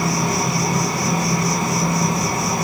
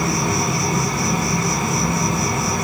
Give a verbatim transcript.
(no speech)